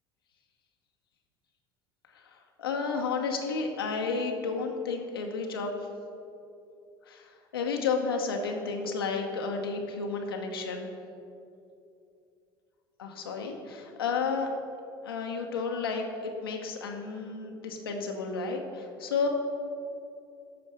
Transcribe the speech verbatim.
Uh, honestly, I don't think every job every job has certain things like a deep human connection. Uh, sorry. Uh, uh, you told like it makes indispensable, right? So